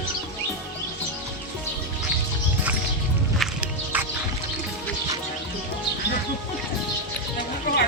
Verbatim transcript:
(no speech)